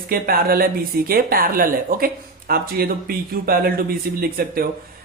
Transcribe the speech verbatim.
इसके पैरेलल है, बीसी के पैरेलल है। ओके, आप चाहिए तो P Q parallel to BC भी लिख सकते हो।